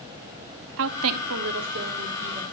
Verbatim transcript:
How thankful little Phil would be to